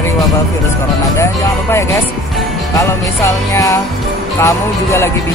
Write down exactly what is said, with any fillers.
dari wabah virus corona. Dan jangan lupa ya guys, kalau misalnya kamu juga lagi